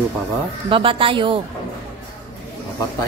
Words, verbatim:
Baba? Baba tayo. Baba tayo.